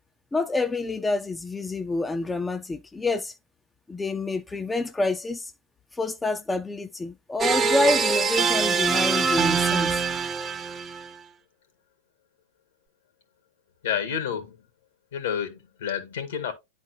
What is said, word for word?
Not every leader is visible and dramatic, yet they may prevent crisis, foster stability, or drive innovation behind the scenes. Yeah, you know, you know, like thinking of